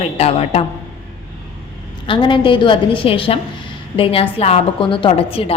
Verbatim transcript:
ഉണ്ടാവാം കേട്ടോ. അങ്ങനെ എന്ത് ചെയ്തു, അതിന് ശേഷം ഞാൻ സ്ലാബൊക്കെ ഒന്ന് തുടച്ചിടാം